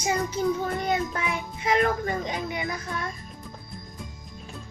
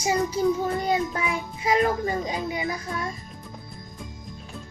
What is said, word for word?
ฉันกินทุเรียนไปแค่ลูกหนึ่งเองเดียวนะคะ